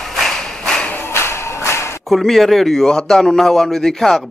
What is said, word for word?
kulmiye radio haddaanu nahay waanu idinka